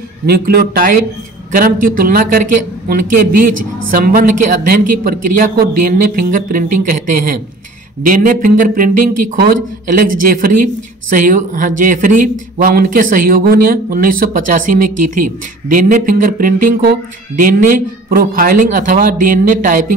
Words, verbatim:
Nucleotide क्रम की तुलना करके उनके बीच संबंध के अध्ययन की प्रक्रिया को डीएनए फिंगरप्रिंटिंग कहते हैं। डीएनए फिंगरप्रिंटिंग की खोज एलेक्स जेफरी जेफरी व उनके सहयोगियों ने उन्नीस सौ पचासी में की थी। डीएनए फिंगरप्रिंटिंग को डीएनए प्रोफाइलिंग अथवा डीएनए टाइपिंग